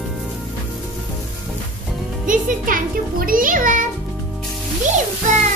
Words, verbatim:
This is time to put liver. Liver.